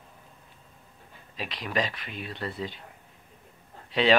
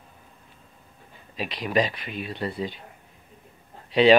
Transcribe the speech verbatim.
I came back for you, lizard. Hello.